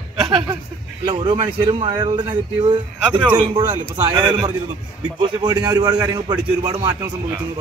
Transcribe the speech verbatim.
അല്ല, ഓരോ മനുഷ്യരും അയാളുടെ നെഗറ്റീവ് തിരിച്ചറിയുമ്പോഴല്ലേ. ഇപ്പൊ സായാലും പറഞ്ഞിരുന്നു, ബിഗ് ബോസിൽ പോയിട്ട് ഞാൻ ഒരുപാട് കാര്യങ്ങൾ പഠിച്ചു, ഒരുപാട് മാറ്റങ്ങൾ സംഭവിച്ചു.